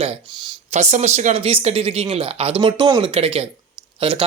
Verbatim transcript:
First செமஸ்டருக்கான fees கட்டியிருக்கீங்களா அது மட்டும் உங்களுக்கு கிடைக்காது. அதில்